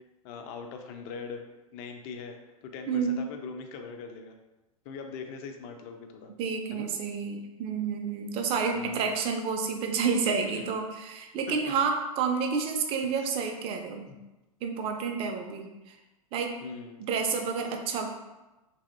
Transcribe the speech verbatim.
Out of hundred ninety है तो ten percent हम्म। आपका ग्रूमिंग कवर कर लेगा, क्योंकि आप देखने से स्मार्ट लगोगे थोड़ा, है देखने ना। से ही। हम्म हम्म, हम्म। तो सारी हाँ अट्रैक्शन वो उसी पे चली जाएगी तो। लेकिन हाँ, कम्युनिकेशन स्किल भी आप सही कह रहे हो, इम्पोर्टेंट है वो भी। लाइक हम्म ड्रेसअप अगर अच्छा